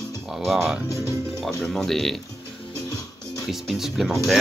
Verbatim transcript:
On va avoir euh, probablement des free spins supplémentaires.